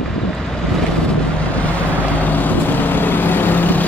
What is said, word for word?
(no speech)